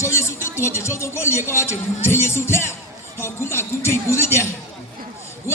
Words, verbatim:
主耶稣都多的时候都我列个就主耶稣太好，姑妈姑最姑的点。